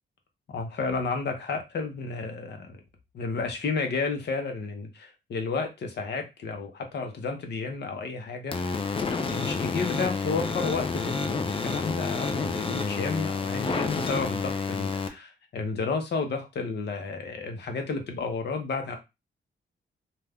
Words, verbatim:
آه، فعلًا عندك حق، إن ما بيبقاش في مجال فعلًا لل للوقت ساعات لو حتى لو التزمت بGym أو أي حاجة، مش كتير بتعرف توفّر وقت في الكلام ده أو الGym أو أيًا كان بسبب ضغط ال الدراسة وضغط ال الحاجات اللي بتبقى وراك بعد